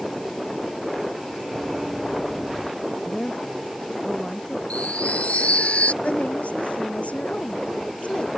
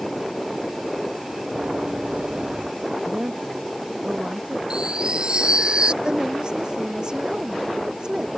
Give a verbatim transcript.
Therefore, we're one force. The name is the same as your own, Slate.